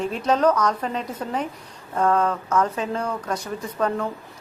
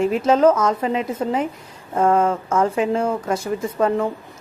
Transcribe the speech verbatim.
వీటిలలో ఆల్ఫెనైటిస్ ఉన్నాయి, ఆల్ఫెన్, crush with స్పన్ను,